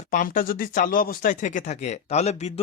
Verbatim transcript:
পাম্পটা যদি চালু অবস্থায় থেকে থাকে তাহলে বিদ্যুৎ